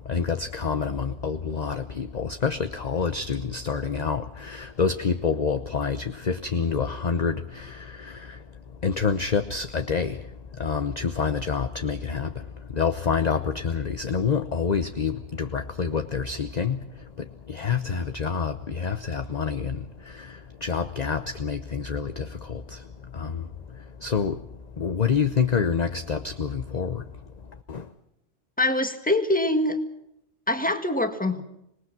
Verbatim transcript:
I think that's common among a lot of people, especially college students starting out. Those people will apply to fifteen to one hundred internships a day um, to find the job, to make it happen. They'll find opportunities, and it won't always be directly what they're seeking, but you have to have a job, you have to have money, and job gaps can make things really difficult. Um, so what do you think are your next steps moving forward? I was thinking I have to work from